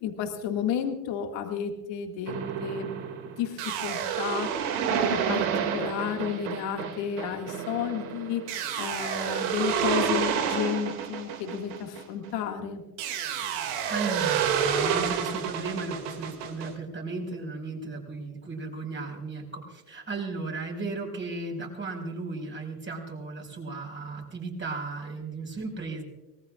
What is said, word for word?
In questo momento avete delle difficoltà, ehm, particolari legate ai soldi, ehm, delle cose urgenti che dovete affrontare? Allora, se questo è un problema lo posso rispondere apertamente, non ho niente da cui di cui vergognarmi, ecco. Allora, è vero che da quando lui ha iniziato la sua attività in in sua impres